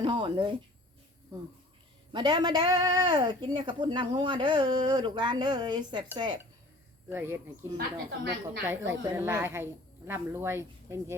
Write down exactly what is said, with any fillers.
ห่อนเลยมาเด้อมาเด้อกินเนี่ยกระปุ่นน้ำงัวเด้อลูกหลานเด้อแซ่บๆเอื้อยเฮ็ดให้กินดอกขอบใจเอื้อยเพิ่นลายให้ร่ำรวยเฮง